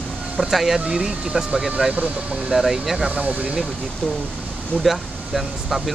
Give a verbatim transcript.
percaya diri kita sebagai driver untuk mengendarainya, karena mobil ini begitu mudah dan stabil